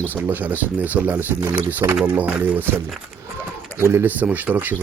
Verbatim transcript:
ما صلاش على سيدنا يصلي على سيدنا النبي صلى الله عليه وسلم. واللي لسه ما اشتركش في